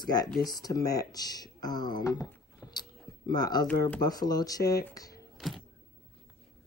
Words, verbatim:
Got this to match um, my other buffalo check.